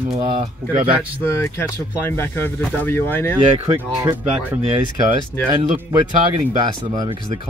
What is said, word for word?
We'll, uh, we'll go back. Catch the catch the plane back over to W A now. Yeah, quick oh, trip back wait. from the east coast. Yeah. And look, we're targeting bass at the moment because the